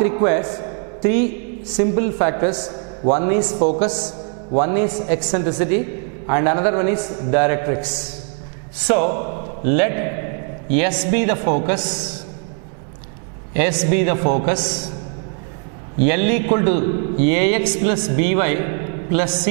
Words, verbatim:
It requires three simple factors. One is focus, one is eccentricity, and another one is directrix. So let S be the focus, S be the focus, L equal to A X plus B Y plus C